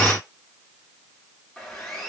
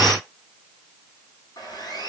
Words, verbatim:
(no speech)